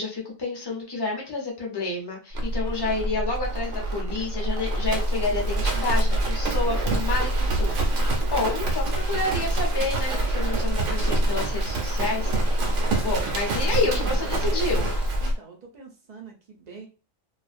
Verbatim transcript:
já fico pensando que vai me trazer problema. Então eu já iria logo atrás da polícia, já, já pegaria a identidade da pessoa, filmar e tudo. Ou então procuraria saber, né, perguntando a pessoa pelas redes sociais. Bom, mas e aí, o que você decidiu? Então, eu tô pensando aqui bem